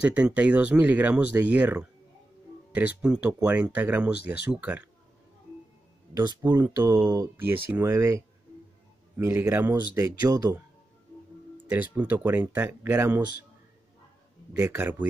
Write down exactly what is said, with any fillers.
setenta y dos miligramos de hierro, tres punto cuarenta gramos de azúcar, dos punto diecinueve miligramos de yodo, tres punto cuarenta gramos de carbohidratos.